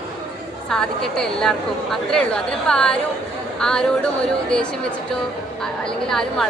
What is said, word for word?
സാധിക്കട്ടെ എല്ലാവർക്കും, അത്രേ ഉള്ളൂ. അതിനിപ്പോൾ ആരും ആരോടും ഒരു ദേഷ്യം വെച്ചിട്ടോ അല്ലെങ്കിൽ ആരും